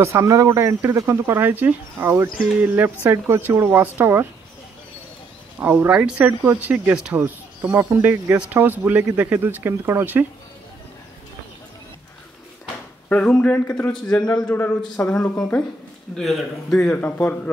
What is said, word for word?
तो सामने गोटे एंट्री देखो कराई आउठी लेफ्ट साइड को अच्छी गोटे वाच टावर आउ राइट साइड को अच्छी गेस्ट हाउस। तो मुझे आपको गेस्ट हाउस बुले की देखे दूसरी केमती कौन अच्छी रूम रेंट के जनरल जोड़ा रोचे साधारण लोक दुई हजार दुई हजार पर